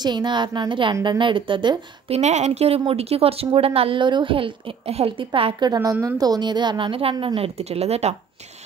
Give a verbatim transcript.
ചെയ്യുന്ന കാരണമാണ് രണ്ടെണ്ണം എടുത്തത്. പിന്നെ എനിക്കൊരു മുടിക്ക് കുറച്ചും കൂടെ നല്ലൊരു ഹെൽത്തി ഹെൽത്തി പാക്ക് ഇടണമെന്നും തോന്നിയത് കാരണമാണ് രണ്ടെണ്ണം എടുത്തിട്ടുള്ളത് കേട്ടോ.